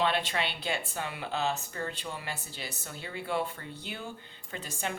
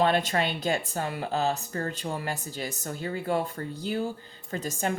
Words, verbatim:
want to try and get some uh, spiritual messages. So here we go for you for December